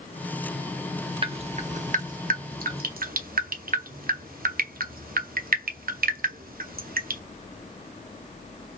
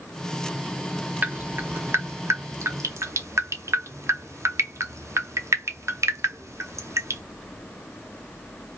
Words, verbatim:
(no speech)